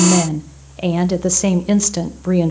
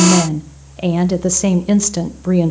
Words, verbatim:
men, and at the same instant reinforced